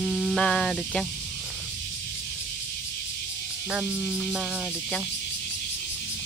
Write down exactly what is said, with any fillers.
まるちゃん、まんまるちゃん。